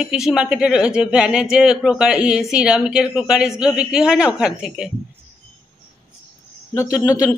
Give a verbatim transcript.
কৃষি মার্কেটের যে ভ্যানে যে ক্রোকার সিরামিকের ক্রোকারিজগুলো বিক্রি হয় না, ওখান থেকে নতুন নতুন